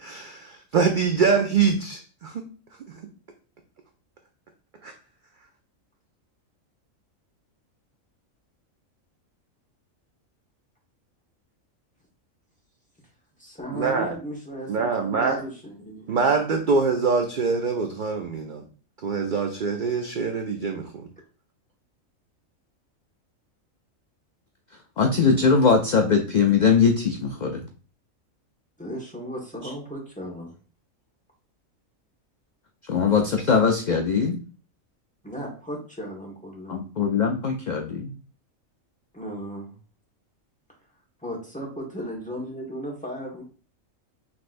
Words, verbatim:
ve diğer hiç. نه نه مرد مرد دو هزار چهره بود خانم مینا. دو هزار چهره یه شعر دیگه میخوند. آتیلا چرا واتساپ بهت پی ام میدم یه تیک میخوره؟ شما واتساپ هم پاک کردم. شما واتساپ تو عوض کردی؟ نه پاک کردم کلا. کلا پاک کردی؟ آه. واتساپ و تلگرام یه دونه فرق